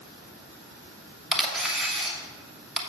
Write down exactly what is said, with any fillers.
(no speech)